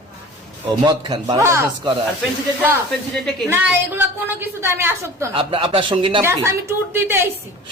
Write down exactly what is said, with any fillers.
ও মদ খান বারোটা শেষ করা আর পেন্সিলটা পেন্সিলটা কে না এগুলো কোনো কিছুতে আমি আসক্ত না আপনার আপনার সঙ্গীর নাম কি আমি ট্যুর দিতে আইছি